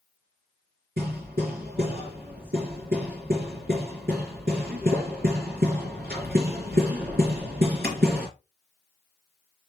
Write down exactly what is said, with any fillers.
(no speech)